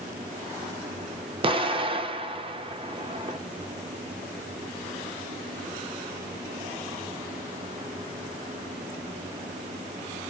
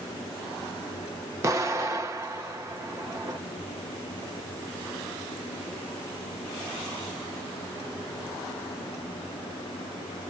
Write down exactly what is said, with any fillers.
(no speech)